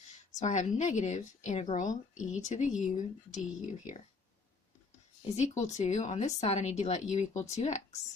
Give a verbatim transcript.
So I have negative integral e to the u du here is equal to, on this side I need to let u equal two x.